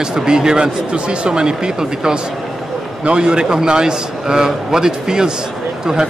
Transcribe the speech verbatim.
Nice to be here and to see so many people, because now you recognize uh, what it feels to have